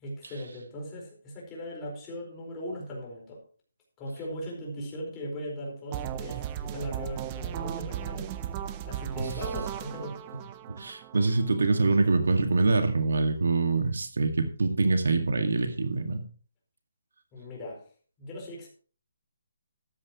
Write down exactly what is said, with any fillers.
Excelente. Entonces, esa queda en la opción número uno hasta el momento. Confío mucho en tu intuición que me puedes dar todo. Esa es la Así que vamos. No sé si tú tengas alguna que me puedas recomendar o algo este, que tú tengas ahí por ahí elegible, ¿no? Mira, yo no soy ex-